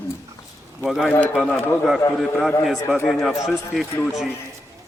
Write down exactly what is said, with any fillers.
Błagajmy Pana Boga, który pragnie zbawienia wszystkich ludzi,